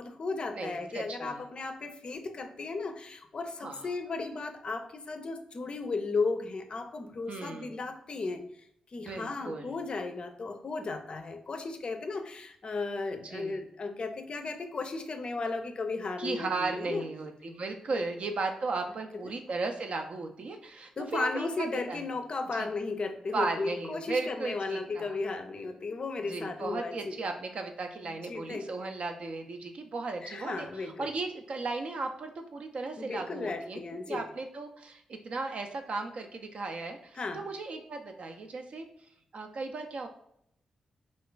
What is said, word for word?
हो जाता है नहीं, कि सच अगर आप कहा। अपने आप पे फ़ेथ करती हैं ना और सबसे हाँ। बड़ी बात आपके साथ जो जुड़े हुए लोग हैं, आपको भरोसा हुँ, दिलाते हैं कि हाँ, बिल्कुल। हो जाएगा, तो हो जाता है। कोशिश कहते हैं ना अ जी। अ अ, कहते क्या कहते हैं? कोशिश करने वालों की कभी हार की नहीं होती, हार है ना? नहीं होती, बिल्कुल, ये बात तो आप पर कहते पूरी तरह से लागू होती है। तो फिर हम तूफ़ानों एक से बात डर के बताइए नौका जी, पार नहीं करते पार होती, नहीं कोशिश करने बिल्कुल वालों ठीक की कहा। कभी हार नहीं होती, वो मेरे जी, साथ हुआ। बहुत ही जी। अच्छी आपने कविता की लाइनें जी, बोली थैंक सोहन लाल द्विवेदी जी की, बहुत अच्छी, बहुत ही हाँ, और बिल्कुल। ये क लाइनें आप पर तो पूरी तरह से बिल्कुल लागू होती हैं बैठती हैं, क्योंकि जी। आपने तो इतना ऐसा काम करके दिखाया है। तो हाँ। मुझे एक बात बताइए जैसे अ, कई बार क्या